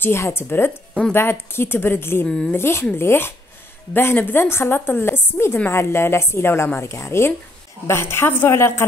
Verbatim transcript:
جيها تبرد، ومن بعد كي تبرد لي مليح مليح باه نبدا نخلط السميد مع العسيله ولا مارغرين باه تحافظوا على القرمشه